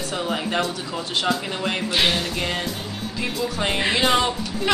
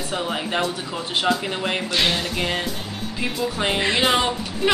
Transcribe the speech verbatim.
So like that was a culture shock in a way, but then again, people claim, you know, you know.